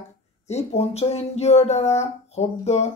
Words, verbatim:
এই পঞ্চ ইন্দ্ৰিয়ৰ দ্বাৰা শব্দ